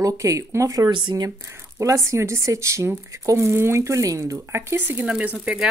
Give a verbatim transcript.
Coloquei uma florzinha, o lacinho de cetim, ficou muito lindo. Aqui, seguindo a mesma pegada,